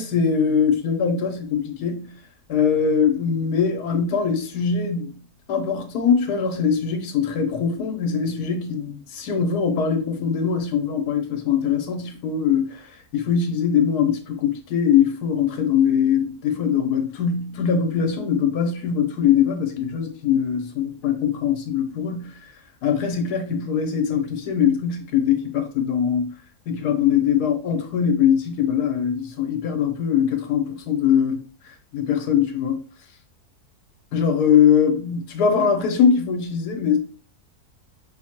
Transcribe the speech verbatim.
c'est, euh, je suis d'accord avec toi, c'est compliqué. Euh, mais en même temps, les sujets importants, tu vois, genre, c'est des sujets qui sont très profonds et c'est des sujets qui, si on veut en parler profondément et si on veut en parler de façon intéressante, il faut, euh, il faut utiliser des mots un petit peu compliqués et il faut rentrer dans des, des fois, dans, bah, tout- toute la population ne peut pas suivre tous les débats parce qu'il y a des choses qui ne sont pas compréhensibles pour eux. Après, c'est clair qu'ils pourraient essayer de simplifier, mais le truc, c'est que dès qu'ils partent dans, dès qu'ils partent dans des débats entre eux, les politiques, et ben là, euh, ils sont, ils perdent un peu euh, quatre-vingts pour cent de, des personnes, tu vois. Genre, euh, tu peux avoir l'impression qu'il faut utiliser, mais